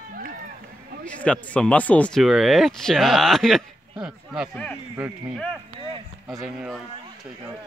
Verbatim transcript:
She's got some muscles to her, eh? Yeah. Nothing compared to me. As I nearly take out.